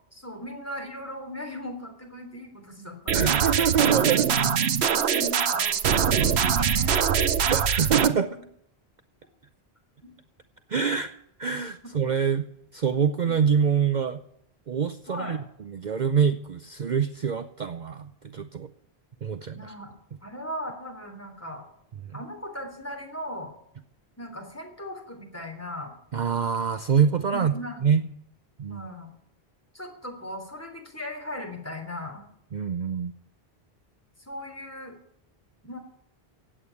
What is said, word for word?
そう、みんないろいろお土産も買ってくれていい子たちだった。それ素朴な疑問が、オーストラリアのギャルメイクする必要あったのかなってちょっと思っちゃいました。あれは多分なんか、うん、あの子たちなりのなんか戦闘服みたいな。ああ、そういうことなんですね。うん、ちょっとこうそれで気合い入るみたいな、うんうん、そういうな